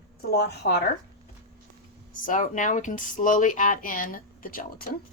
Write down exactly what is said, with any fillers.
It's a lot hotter. So now we can slowly add in the gelatin.